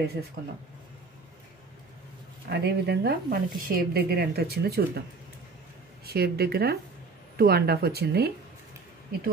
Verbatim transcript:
వేసేసుకుందాం. అదేవిధంగా మనకి షేప్ దగ్గర ఎంత వచ్చిందో చూద్దాం. షేప్ దగ్గర టూ అండ్ హాఫ్ వచ్చింది. ఈ టూ